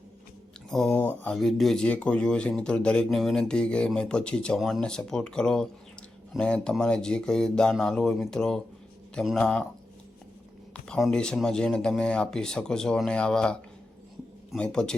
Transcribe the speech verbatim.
તો આ વિડીયો જે કોઈ જોવે છે મિત્રો દરેકને વિનંતી કે મહીપતસિંહ ચૌહાણને સપોર્ટ કરો અને તમારે જે કંઈ દાન આલવું હોય મિત્રો તેમના ફાઉન્ડેશનમાં જઈને તમે આપી શકો છો અને આવા મહીપતસિંહ